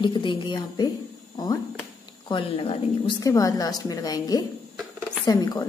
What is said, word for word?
लिख देंगे यहाँ पे और कॉलन लगा देंगे। उसके बाद लास्ट में लगाएंगे सेमीकोलन।